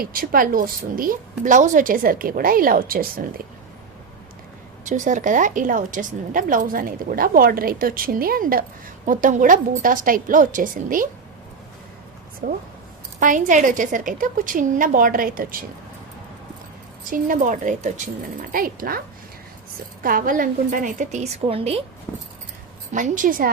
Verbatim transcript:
Rich పళ్ళు వస్తుంది. Blouse వచ్చేసరికి కూడా ఇలా వచ్చేస్తుంది. చూసారు కదా, ఇలా వచ్చేసింది అంటే బ్లౌజ్ అనేది కూడా బార్డర్ అయితే వచ్చింది అండ్ మొత్తం కూడా బూటాస్ టైప్లో వచ్చేసింది. సో పైన సైడ్ వచ్చేసరికి అయితే ఒక చిన్న బార్డర్ అయితే వచ్చింది, చిన్న బార్డర్ అయితే వచ్చింది అనమాట ఇట్లా. సో కావాలనుకుంటానైతే తీసుకోండి, మంచి